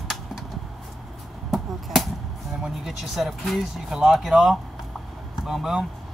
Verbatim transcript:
Okay. And then when you get your set of keys, you can lock it all. Boom, boom.